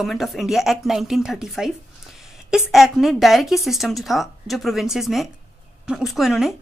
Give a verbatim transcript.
Government of India act nineteen thirty five. इस act ने direct system जो था जो प्रोविंसेस में उसको इन्होंने